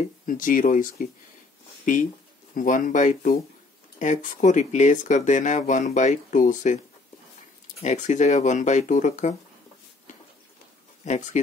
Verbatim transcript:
zero इसकी p one by two, x को replace कर देना है वन बाई टू से, x की जगह वन बाई टू रखा, x की